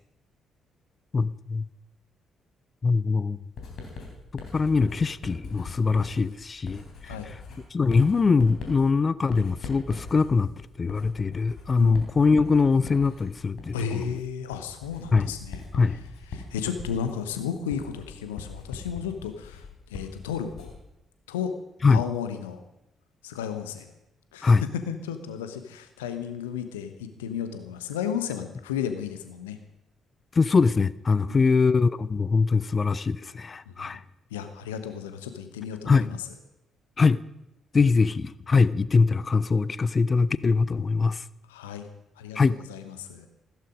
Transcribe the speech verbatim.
まあの、そこから見る景色も素晴らしいですし、はい。ちょっと日本の中でもすごく少なくなっていると言われている、あの、混浴の温泉だったりするっていうところも、えー、あ、そうなんはい、ですね。はい、え、ちょっとなんかすごくいいこと聞けました。私もちょっと、えっと、トルコとはい、青森の菅井温泉。はい。ちょっと私、タイミング見て行ってみようと思います。菅井温泉は冬でもいいですもんね。でそうですね。あの、冬はもう本当に素晴らしいですね。うん、はい。いや、ありがとうございます。ちょっと行ってみようと思はい。います。はい。ぜひぜひ、はい、行ってみたら感想をお聞かせいただければと思います。はい、ありがはい。とうございます。